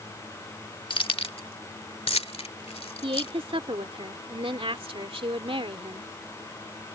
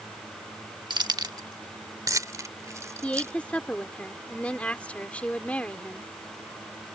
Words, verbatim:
He ate his supper with her, and then asked her if she would marry him.